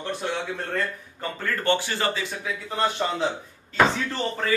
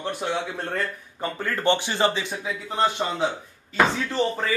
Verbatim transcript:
लगा के मिल रहे हैं, कंप्लीट बॉक्सेस आप देख सकते हैं, कितना शानदार, इजी टू ऑपरेट।